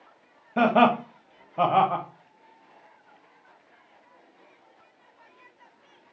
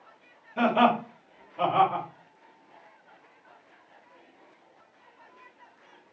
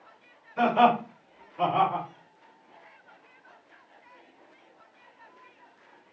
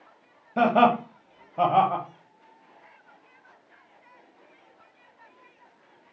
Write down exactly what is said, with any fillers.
(no speech)